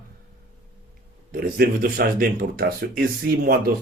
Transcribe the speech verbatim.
de réserve de change d'importation. Et six mois de